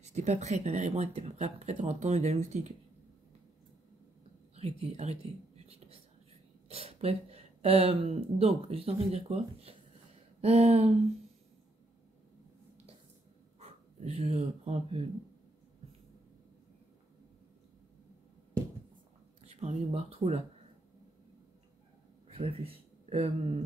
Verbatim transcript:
J'étais pas prête, ma mère et moi, on n'était pas prête à entendre le diagnostic. Arrêtez, arrêtez. Bref, euh, donc, j'étais en train de dire quoi euh, Je prends un peu... J'ai pas envie de boire trop, là. Je réfléchis. Euh,